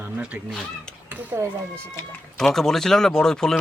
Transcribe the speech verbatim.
রান্নার টেকনিক আছে। দিতে হয়ে যায় বেশি টাকা। তোমাকে বলেছিলাম না বড় ফুল